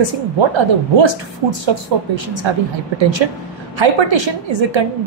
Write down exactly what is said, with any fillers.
What are the worst foodstuffs for patients having hypertension? Hypertension is a condition